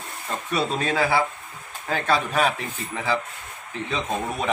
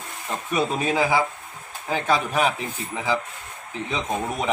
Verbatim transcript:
กับเครื่องตัวนี้นะครับให้ เก้าจุดห้า เต็มสิบนะครับติเรื่องของรู